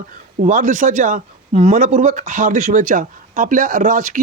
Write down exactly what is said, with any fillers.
वाढदिवसाच्या मनपूर्वक हार्दिक शुभेच्छा। आपल्या राजकीय